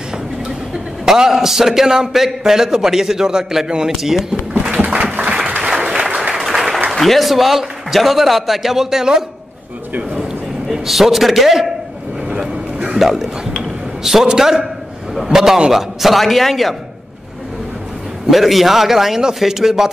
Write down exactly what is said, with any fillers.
आ, sir के नाम पे पहले तो बढ़िया से जोरदार क्लैपिंग होनी चाहिए। यह सवाल ज्यादातर आता है, क्या बोलते हैं लोग? सोच करके डाल दे, सोच कर बताऊंगा। सर आगे आएंगे आप मेरे यहाँ, अगर आएंगे ना फेस टू फेस बात